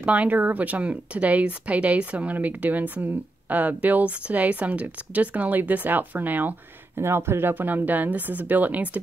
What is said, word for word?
binder, which I'm today's payday, so I'm going to be doing some uh, bills today. So I'm just going to leave this out for now, and then I'll put it up when I'm done. This is a bill that needs to